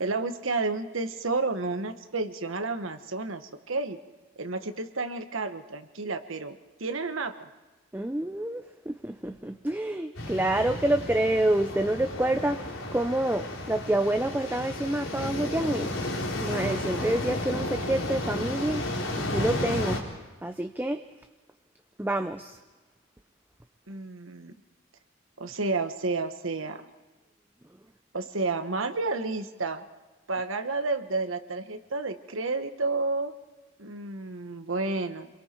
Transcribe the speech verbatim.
Es la búsqueda de un tesoro, no una expedición al Amazonas, ¿ok? El machete está en el carro, tranquila, pero ¿tiene el mapa? Mm. Claro que lo creo. ¿Usted no recuerda cómo la tía abuela guardaba ese mapa bajo llave? Madre, siempre decía que era un secreto de familia y lo tengo. Así que, vamos. Mm, o sea, o sea, o sea. O sea, más realista. Pagar la deuda de la tarjeta de crédito. Mm, bueno.